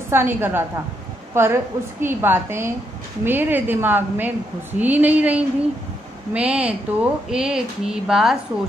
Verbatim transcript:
गुस्सा नहीं कर रहा था, पर उसकी बातें मेरे दिमाग में घुस ही नहीं रही थी। मैं तो एक ही बात सोच